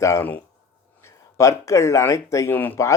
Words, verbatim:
தானோ. பற்கள் அனைத்தையும் பா